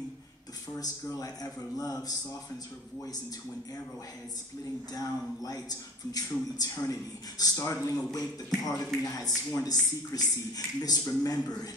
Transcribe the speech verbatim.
The first girl I ever loved softens her voice into an arrowhead, splitting down light from true eternity, startling awake the part of me I had sworn to secrecy, misremembered.